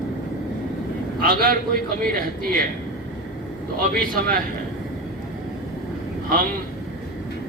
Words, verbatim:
अगर कोई कमी रहती है तो अभी समय है, हम